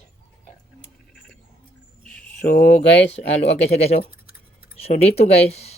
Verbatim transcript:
So guys, ah, luwag kayo guys oh. So dito guys,